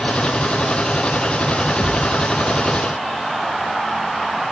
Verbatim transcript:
(no speech)